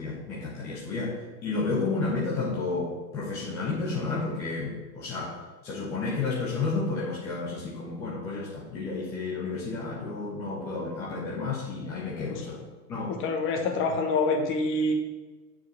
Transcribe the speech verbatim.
Oye, me encantaría estudiar. Y lo veo como una meta tanto profesional y personal, porque, o sea, se supone que las personas no podemos quedarnos así como, bueno, pues ya está, yo ya hice la universidad, yo no puedo aprender más y ahí me quedo. O sea, no. Claro, voy a estar trabajando veinte